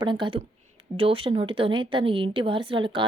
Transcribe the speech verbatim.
చెప్పడం కాదు, జ్యోష్ణ నోటితోనే తన ఇంటి వారసురాలు కాదు